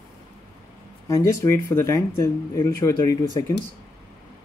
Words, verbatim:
and just wait for the time. Then it will show thirty-two seconds.